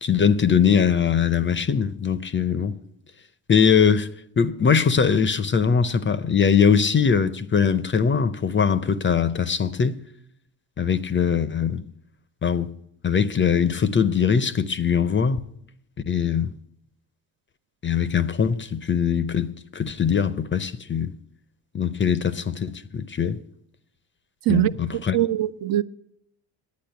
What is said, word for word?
tu donnes tes données à, à la machine. Donc, euh, bon. Mais euh, le- moi, je trouve ça, je trouve ça vraiment sympa. Il y a, il y a aussi, euh, tu peux aller même très loin pour voir un peu ta, ta santé avec le, euh, alors, avec le- une photo de l'iris que tu lui envoies. Et, euh, et avec un prompt, tu peux, il peut, il peut te dire à peu près si tu, dans quel état de santé tu, tu es. C'est Bon, vrai. après. De